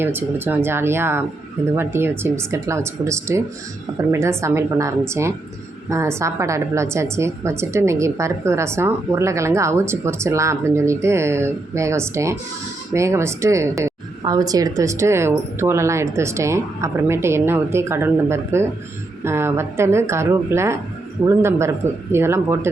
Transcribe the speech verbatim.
வச்சு குடித்தோம். ஜாலியாக மெதுவாக டீ வச்சு பிஸ்கட்லாம் வச்சு குடிச்சிட்டு அப்புறமேட்டு தான் சமையல் பண்ண ஆரம்பித்தேன். சாப்பாடு அடுப்பில் வச்சாச்சு. வச்சுட்டு இன்றைக்கி பருப்பு ரசம் உருளைக்கிழங்கு அவிச்சு பொரிச்சிடலாம் அப்படின்னு சொல்லிட்டு வேக வச்சிட்டேன். வேக வச்சுட்டு அவிச்சு எடுத்து வச்சுட்டு தோலெல்லாம் எடுத்து வச்சிட்டேன். அப்புறமேட்டு எண்ணெய் ஊற்றி கடந்த பருப்பு, வத்தல், கருவேப்பிலை, உளுந்தம்பருப்பு இதெல்லாம் போட்டு